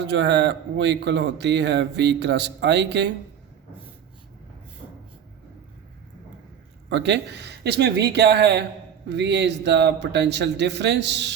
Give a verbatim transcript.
जो है वो इक्वल होती है वी क्रॉस आई के। ओके, इसमें वी क्या है? V is the potential difference